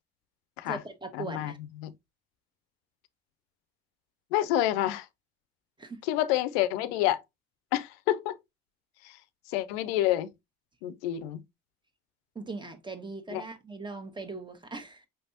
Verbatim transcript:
เคค่ะยไปประกวดไหมประมาณนี้ไม่เคยค่ะคิดว่าตัวเองเสียงไม่ดีอะ เสียงไม่ดีเลยจริงจริงๆอาจจะดีก็ๆเนี่ยได้ลองไปดูค่ะ